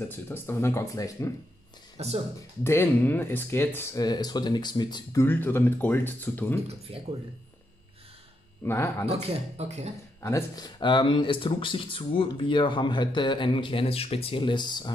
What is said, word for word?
erzählt hast, aber einen ganz leichten. Ach so. Denn es geht, äh, es hat ja nichts mit Guld oder mit Gold zu tun. Mit Vergold. Nein, auch nicht. Okay, okay. Auch nicht. Ähm, es trug sich zu, wir haben heute ein kleines spezielles